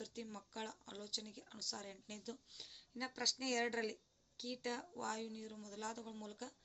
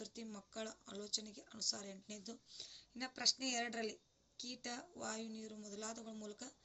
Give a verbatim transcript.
ಮಕ್ಕಳ ಆಲೋಚನೆಗೆ ಅನುಸಾರ ಎಂಟನೇದು. ಇನ್ನು ಪ್ರಶ್ನೆ ಎರಡರಲ್ಲಿ ಕೀಟ ವಾಯು ನೀರು ಮೊದಲಾದವುಗಳ ಮೂಲಕ